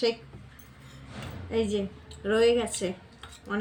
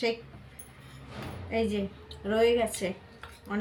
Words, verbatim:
ঠিক এই যে রয়ে গেছে।